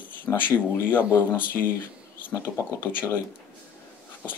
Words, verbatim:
naší vůlí a bojovností jsme to pak otočili v poslední